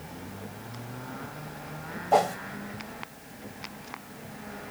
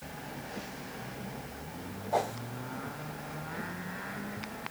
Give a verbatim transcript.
(no speech)